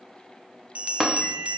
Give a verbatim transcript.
(no speech)